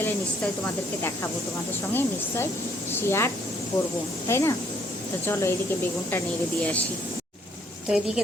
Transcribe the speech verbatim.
নিশ্চয়ই তোমাদেরকে দেখাবো, তোমাদের সঙ্গে নিশ্চয় শেয়ার করবো, তাই না? তো চলো এদিকে বেগুনটা নেড়ে দিয়ে আসি। তো এদিকে